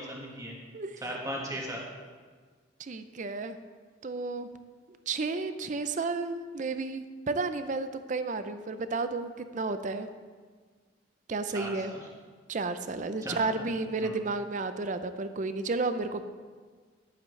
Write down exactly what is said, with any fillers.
पसंद नहीं किए, चार पाँच छः साल। ठीक है, तो छः छः साल में भी, पता नहीं, मैं तो तुक्का ही मार रही हूँ, फिर बता दो कितना होता है, क्या सही चार है। साल चार साल, अच्छा चार चार भी मेरे हाँ। दिमाग में आ तो रहा था, पर कोई नहीं, चलो अब मेरे को